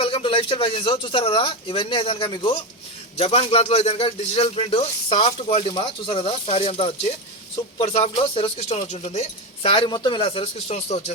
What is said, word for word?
Welcome to life style fashions. చూసారు కదా, ఇవన్నీ అయితే కనుక మీకు జపాన్ క్లాత్ లో అయితే కనుక డిజిటల్ ప్రింట్ సాఫ్ట్ క్వాలిటీ మా చూసారు కదా. శారీ అంతా వచ్చి సూపర్ సాఫ్ట్ లో సెరోస్కి స్టోన్ వచ్చి ఉంటుంది. శారీ మొత్తం ఇలా సెరోస్కి స్టోన్స్ తో వచ్చేసి